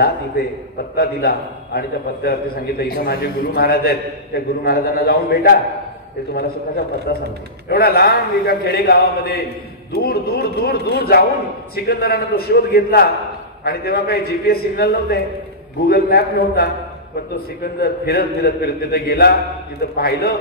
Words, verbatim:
तिथे पत्ता दिला आणि त्या पत्त्यावरती सांगितलं इथं माझे गुरु महाराज आहेत, त्या गुरु महाराजांना जाऊन भेटा, ते तुम्हाला सुखाचा पत्ता सांगतो. एवढा लांब एका खेडे गावामध्ये दूर दूर दूर दूर जाऊन सिकंदरानं तो शोध घेतला. आणि तेव्हा काही जीपीएस सिग्नल नव्हते, गुगल मॅप नव्हता, पण तो सिकंदर फिरत फिरत फिरत तिथे गेला. तिथं पाहिलं